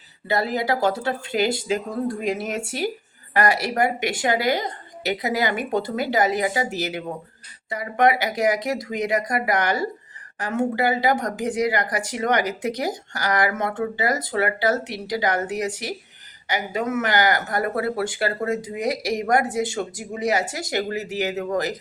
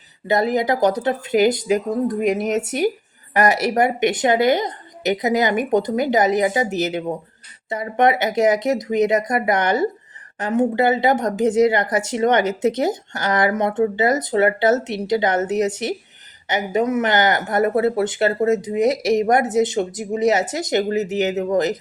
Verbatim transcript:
ডালিয়াটা কতটা ফ্রেশ দেখুন, ধুয়ে নিয়েছি। এবার প্রেসারে এখানে আমি প্রথমে ডালিয়াটা দিয়ে দেব, তারপর একে একে ধুয়ে রাখা ডাল, মুগ ডালটা ভেজে রাখা ছিল আগের থেকে, আর মটর ডাল, ছোলার ডাল, তিনটে ডাল দিয়েছি একদম ভালো করে পরিষ্কার করে ধুয়ে। এইবার যে সবজিগুলি আছে সেগুলি দিয়ে দেবো।